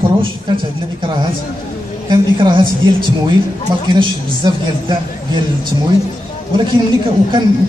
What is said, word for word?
كروش كانت عندنا اكراهات كان اكراهات ديال التمويل، ما لقيناش بزاف ديال الدعم ديال التمويل، ولكن ملي وكان